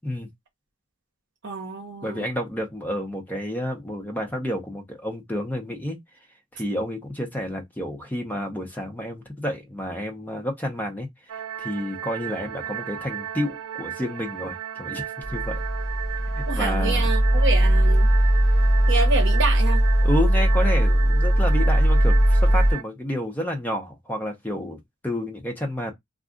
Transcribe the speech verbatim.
Ừm. Bởi vì Ồ. anh đọc được ở một cái ờ, một cái bài phát biểu của một cái ông tướng người Mỹ ấy, thì ông ấy cũng chia sẻ là kiểu khi mà buổi sáng mà em thức dậy mà em ờ, gấp chăn màn ấy thì coi như là em đã có một cái thành tựu của riêng mình rồi, kiểu như, như vậy. Wow, Và nghe có vẻ nghe có vẻ vĩ đại ha. ừ, nghe có thể rất là vĩ đại nhưng mà kiểu xuất phát từ một cái điều rất là nhỏ hoặc là kiểu từ những cái chăn màn